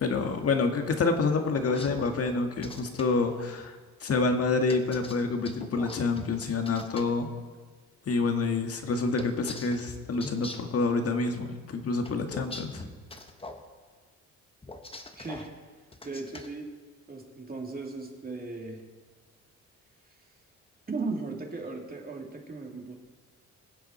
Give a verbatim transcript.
Pero bueno, ¿qué, qué estará pasando por la cabeza de Mbappé, ¿no? Que justo se va al Madrid para poder competir por la Champions y ganar todo. Y bueno, y resulta que el P S G está luchando por todo ahorita mismo, incluso por la Champions. Sí, de hecho sí. Pues, entonces, este... ahorita que, ahorita, ahorita que me,